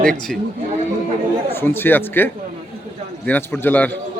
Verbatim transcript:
দেখছি শুনছি আজকে দিনাজপুর জেলার